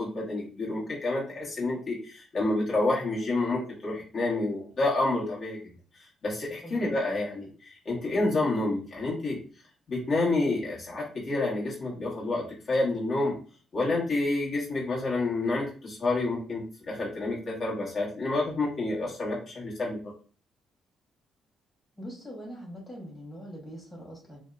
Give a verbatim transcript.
بدني كبير، وممكن كمان تحسّي إن أنتِ لمّا بتروّحي من الgym ممكن تروحي تنامي، وده أمر طبيعي جدًا. بس احكي لي بقى يعني أنتِ إيه نظام نومِك؟ يعني أنتِ بتنامي ساعات كتيرة، يعني جسمِك بياخد وقت كفاية من النوم، والّا أنتِ جسمِك مثلًا من النوع اللي أنتِ بتسهري وممكن في الآخر تنامي لِك تلات، أربع ساعات؟ لإن الموضوع ده ممكن يأثّر معاكِ بشكل سلبي برضه. بُص، هو أنا عامةً من النوع اللي بيسهر أصلًا،